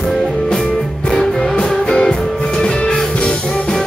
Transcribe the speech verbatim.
(no speech)